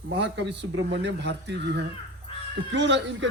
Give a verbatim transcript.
महाकवि सुब्रमण्यम भारती जी हैं, तो क्यों ना इनके